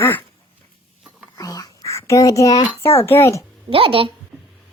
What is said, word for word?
Ah. Good, uh, so good. Good?